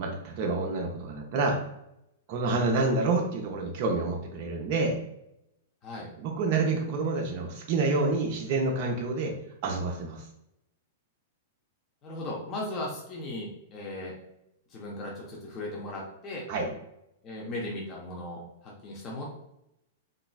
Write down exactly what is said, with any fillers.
ま、例えば女の子とかだったら、この花なんだろうっていうところに興味を持ってくれるんで、はい。僕はなるべく子供たちの好きなように自然の環境で遊ばせます。なるほど。まずは好きに、ええ、自分から直接触れてもらって、はい。ええ、目で見たもの、発見したも